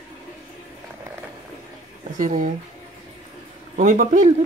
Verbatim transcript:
Kasi na yan. Oh, may papel.